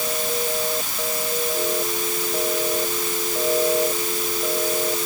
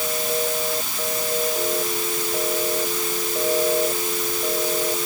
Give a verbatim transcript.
(no speech)